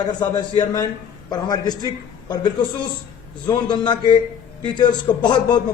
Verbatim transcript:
अगर साहब है चेयरमैन पर हमारे डिस्ट्रिक्ट और बिलखुसूस जोन गन्ना के टीचर्स को बहुत बहुत